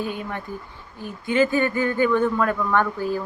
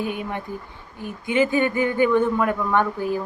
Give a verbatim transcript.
એમાંથી એ ધીરે ધીરે ધીરે ધીરે બધું મળે, પણ મારું કંઈ એવું